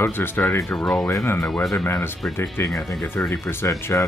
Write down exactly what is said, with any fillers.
Clouds are starting to roll in, and the weatherman is predicting, I think, a thirty percent chance